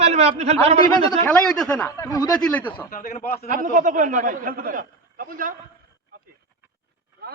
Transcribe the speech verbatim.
তাহলে ভাই আপনি খালি বারবার ডিফেন্সে তো খেলাই হইতেছে না তুমি হুদা চিল্লাইতেছো আপনি কথা কইেন না ভাই খেলতে দাও কাপুন যা